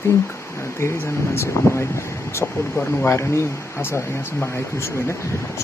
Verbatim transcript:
Think धेरैजना मान्छेहरू मलाई सपोर्ट गर्नुभएर नि आज यहाँसम्म आएको छु होइन।